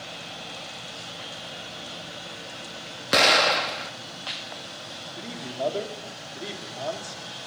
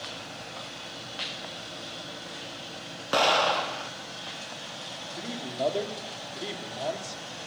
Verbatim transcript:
Good evening, Mother. Good evening, Hans.